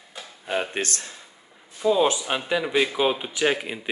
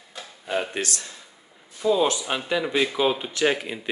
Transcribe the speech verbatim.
uh, this force, and then we go to check in